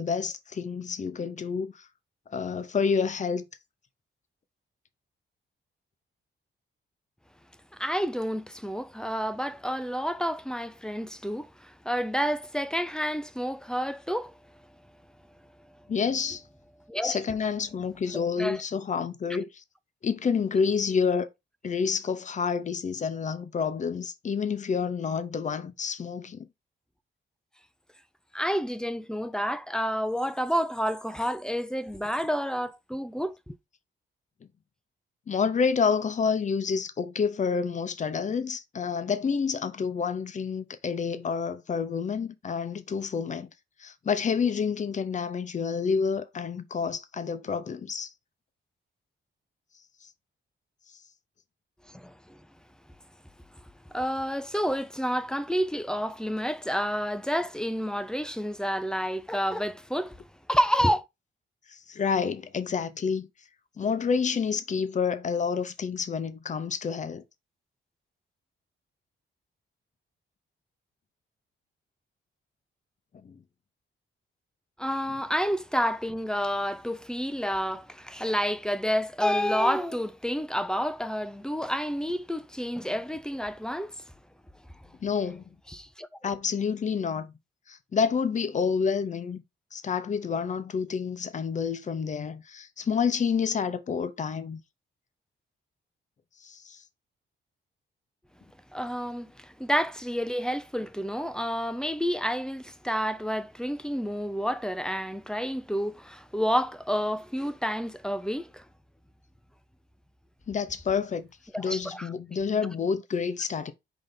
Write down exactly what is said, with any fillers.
best things you can do uh, for your health. I don't smoke, uh, but a lot of my friends do. Uh, does secondhand smoke hurt too? Yes, secondhand smoke is also harmful. It can increase your risk of heart disease and lung problems, even if you are not the one smoking. I didn't know that. Uh, what about alcohol? Is it bad or, or too good? Moderate alcohol use is okay for most adults. Uh, that means up to one drink a day or for women and two for men. But heavy drinking can damage your liver and cause other problems. Uh, so it's not completely off limits, uh, just in moderations, uh, like uh, with food. Right, exactly. Moderation is key for a lot of things when it comes to health. Uh, I'm starting uh, to feel uh, like uh, there's a lot to think about. Uh, do I need to change everything at once? No, absolutely not. That would be overwhelming. Start with one or two things and build from there. Small changes add up over time. Um, that's really helpful to know. Uh, maybe I will start with drinking more water and trying to walk a few times a week. That's perfect. Those those are both great starting